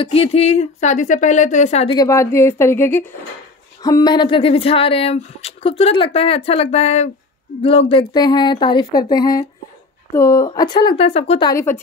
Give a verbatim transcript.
की थी शादी से पहले, तो ये शादी के बाद ये इस तरीके की हम मेहनत करके बिछा रहे हैं। खूबसूरत लगता है, अच्छा लगता है, लोग देखते हैं, तारीफ़ करते हैं, तो अच्छा लगता है। सबको तारीफ़ अच्छी